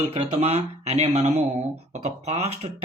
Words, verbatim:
క్రితమా అనే మనము ఒక పాస్ట్